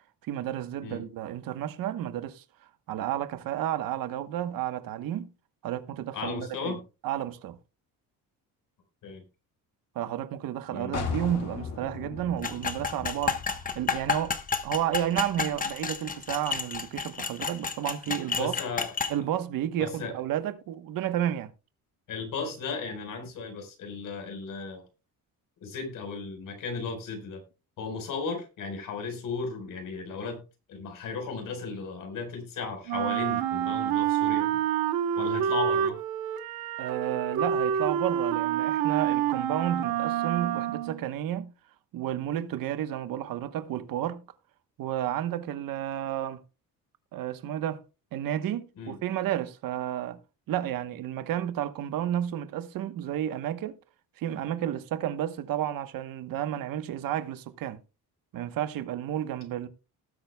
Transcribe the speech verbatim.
في مدارس طب امم. الانترناشونال، مدارس على اعلى كفاءة، على اعلى جودة، اعلى تعليم، حضرتك ممكن تدخل على اولادك فيه مستوى. اعلى مستوى. اوكي. فحضرتك ممكن تدخل اولادك امم. فيهم وتبقى مستريح جدا، والمدرسة على بعد ال- يعني هو هو اي نعم هي بعيدة تلت ساعة عن اللوكيشن بتاع حضرتك، بس طبعا في بس الباص الباص بيجي بس ياخد اولادك والدنيا تمام يعني. الباص ده، يعني انا عندي سؤال، بس ال ال الزد او المكان اللي هو في زد ده، هو مصور يعني حواليه سور، يعني الاولاد الم- هيروحوا المدرسه اللي عندها تلت ساعه حوالين الكومباوند اللي هو في سور يعني، ولا هيطلعوا بره؟ آه لا، هيطلعوا بره، لان احنا الكومباوند متقسم وحدات سكنيه، والمول التجاري زي ما بقول لحضرتك، والبارك، وعندك ال آه، اسمه ايه ده، النادي، وفي امم. المدارس. فلا يعني المكان بتاع الكومباوند نفسه متقسم زي اماكن، في اماكن للسكن، بس طبعا عشان ده ما نعملش ازعاج للسكان، ما ينفعش يبقى المول جنب